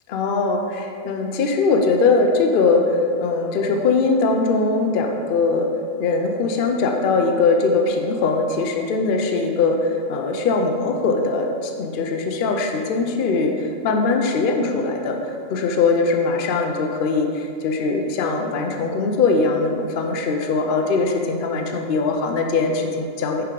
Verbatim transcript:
哦，嗯，其实我觉得这个，嗯，就是婚姻当中两个人互相找到一个这个平衡，其实真的是一个呃需要磨合的，其就是是需要时间去慢慢实验出来的，不是说就是马上你就可以就是像完成工作一样那种方式说，哦，这个事情他完成比我好，那这件事情交给